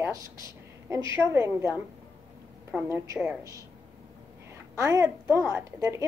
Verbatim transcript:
desks and shoving them from their chairs. I had thought that